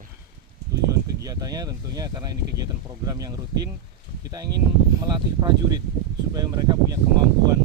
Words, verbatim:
Tujuan kegiatannya tentunya karena ini kegiatan program yang rutin, kita ingin melatih prajurit supaya mereka punya kemampuan